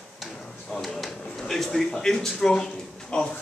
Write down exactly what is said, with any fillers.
It's the integral of